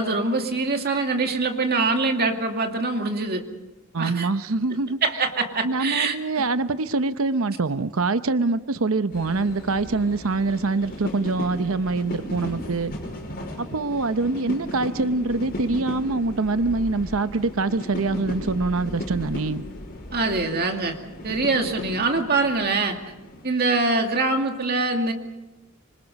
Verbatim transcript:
அது ரொம்ப சீரியஸான கண்டிஷன்ல போய் நான் ஆன்லைன் டாக்டர பார்த்தேன்னா முடிஞ்சுது. ஆமா. நாம வந்து அத பத்தி சொல்லியிருக்கவே மாட்டோம். காய்ச்சல்னு மட்டும் சொல்லியிருப்போம். ஆனா, அந்த காய்ச்சல் வந்து சாயந்தரம் சாயந்திரத்துல கொஞ்சம் அதிகமா இருந்திருக்கும் நமக்கு. அப்போ அது வந்து என்ன காய்ச்சல்ன்றதே தெரியாம அவங்கட்ட மருந்து வாங்கி நம்ம சாப்பிட்டுட்டு காய்ச்சல் சரியாகுதுன்னு சொன்னோம்னா, அது கஷ்டம் தானே! அதேதாங்க. சரியா சொன்னீங்க. ஆனா பாருங்களேன், இந்த கிராமத்துல இந்த